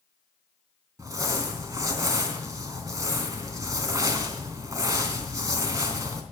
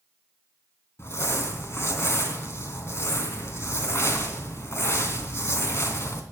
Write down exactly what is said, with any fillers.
(no speech)